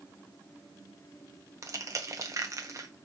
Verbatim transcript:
(no speech)